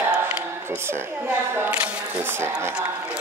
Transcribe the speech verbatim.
Cos'è? Cos'è? Eh.